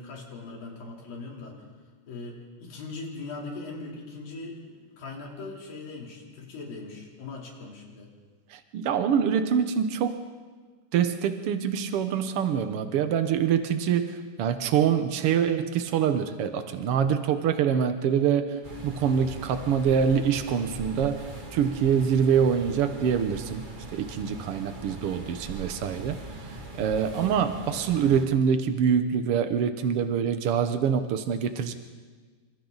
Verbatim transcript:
Kaçtı onları ben tam hatırlamıyorum da. E, ikinci, dünyadaki en büyük ikinci kaynakta şeydeymiş, Türkiye'deymiş. Onu açıklamış bile. Ya onun üretim için çok destekleyici bir şey olduğunu sanmıyorum abi. Ya bence üretici, yani çoğun şeye etkisi olabilir. Evet, atıyorum nadir toprak elementleri ve bu konudaki katma değerli iş konusunda Türkiye zirveye oynayacak diyebilirsin. İşte ikinci kaynak bizde olduğu için vesaire. Ee, ama asıl üretimdeki büyüklük veya üretimde böyle cazibe noktasına getirecek